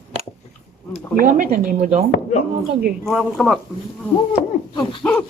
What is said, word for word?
Gamit na mo dong? Wala akong kamot.